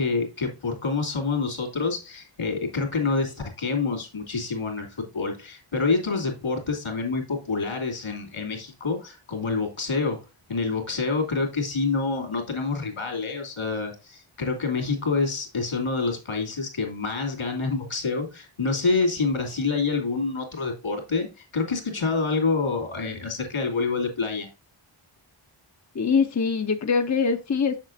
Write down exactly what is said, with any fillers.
que, que por cómo somos nosotros, eh, creo que no destaquemos muchísimo en el fútbol. Pero hay otros deportes también muy populares en, en México, como el boxeo. En el boxeo creo que sí no, no tenemos rival, ¿eh? O sea, creo que México es, es uno de los países que más gana en boxeo. No sé si en Brasil hay algún otro deporte. Creo que he escuchado algo eh, acerca del voleibol de playa. Sí, sí, yo creo que sí, es